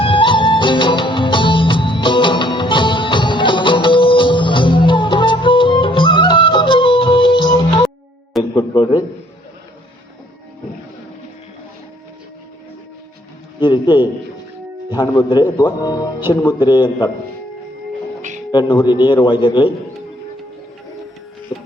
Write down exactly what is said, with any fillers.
ಕೊಟ್ಕೊಡ್ರಿ. ಈ ರೀತಿ ಧ್ಯಾನ ಮುದ್ರೆ ಅಥವಾ ಚಿನ್ಮುದ್ರೆ ಅಂತ ಕಣ್ಣು ಹುರಿ ನೇರವಾಗಿರಲಿ.